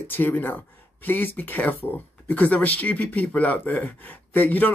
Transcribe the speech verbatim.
to, you know, please be careful, because there are stupid people out there that you don't